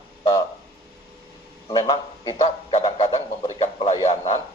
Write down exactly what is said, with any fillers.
uh, memang kita kadang-kadang memberikan pelayanan